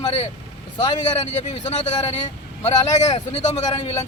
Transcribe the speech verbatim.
మరి స్వామి గారని చెప్పి విశ్వనాథ్ గారని మరి అలాగే సునీతమ్మ గారని వీళ్ళంతా